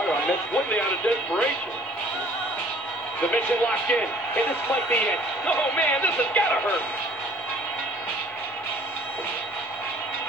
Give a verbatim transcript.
That's completely out of desperation. The mission locked in, and this might be it. Oh man, this has got to hurt.